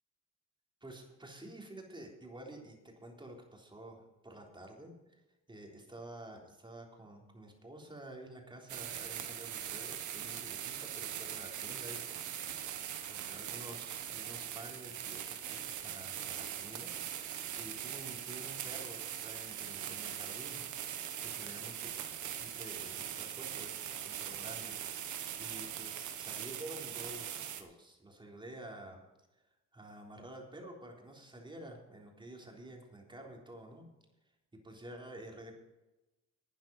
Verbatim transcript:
Pues, pues sí, fíjate, igual y, y te cuento lo que pasó por la tarde. Eh, estaba, estaba con, con mi esposa ahí en la casa, ahí viendo el video, estoy muy viejita, pero fue en la tienda ahí con, con algunos, algunos panes y otras cosas para, para la comida. Y tiene un, tiene un perro que está en, en, en el jardín, que generalmente pues, siempre está suelto, es, es un perro grande. Y pues salieron y yo los, los, los ayudé a a amarrar al perro para que no se saliera en lo que ellos salían con el carro y todo, ¿no? Y pues ya eh, re-